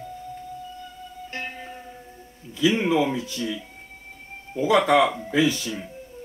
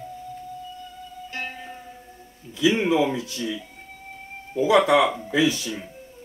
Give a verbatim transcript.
銀の道、尾形弁心。